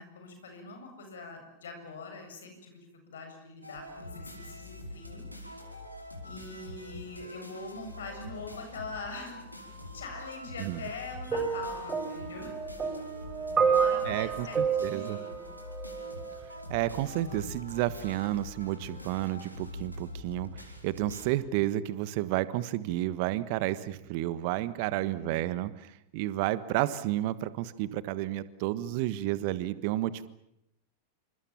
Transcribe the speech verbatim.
Como eu te falei, não é uma coisa de agora, eu sempre tive dificuldade de lidar com exercícios e frio. E eu vou montar de novo aquela challenge até o Natal, entendeu? Bora É, fazer com certeza. certinho. É, com certeza, se desafiando, se motivando de pouquinho em pouquinho, eu tenho certeza que você vai conseguir, vai encarar esse frio, vai encarar o inverno e vai pra cima pra conseguir ir pra academia todos os dias ali, ter uma motivação